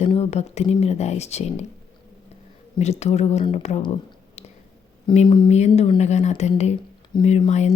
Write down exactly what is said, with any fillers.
ప్రార్థన భక్తిని మీరు దయచేయండి. మీరు తోడుగా ఉండండి ప్రభు. మేము మీ యందు ఉండగా నా తండ్రి, మీరు మా